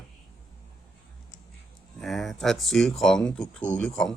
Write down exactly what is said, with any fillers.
นะถ้าซื้อของถูกๆหรือของ